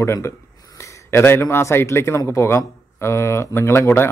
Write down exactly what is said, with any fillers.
ഇവിടെ ഉണ്ട്. ഏതായാലും ആ സൈറ്റിലേക്ക് നമുക്ക് പോകാം. നിങ്ങളും കൂടെ